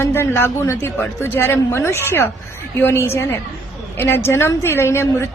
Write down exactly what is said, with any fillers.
બંધન લાગુ નથી પડતું. જ્યારે મનુષ્ય યોની છે ને એના જન્મથી લઈને મૃત્યુ